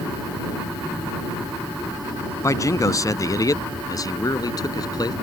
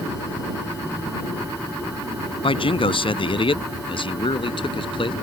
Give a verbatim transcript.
By Jingo, said the idiot, as he wearily took his place.